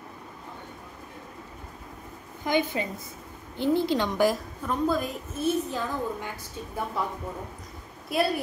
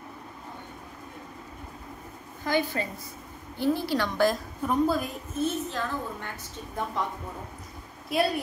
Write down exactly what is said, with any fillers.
Hi friends, இன்னைக்கு நம்ம ரொம்பவே ஈஸியான ஒரு மேத்ஸ் ட்ரிக் தான் பார்க்க போறோம். கேள்வி